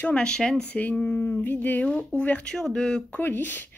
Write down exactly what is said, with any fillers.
sur ma chaîne. C'est une vidéo ouverture de colis.